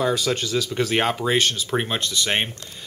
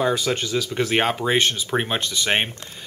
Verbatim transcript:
fire such as this because the operation is pretty much the same.